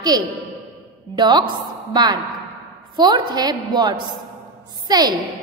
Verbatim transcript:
के, dogs bark. Fourth है birds, cell.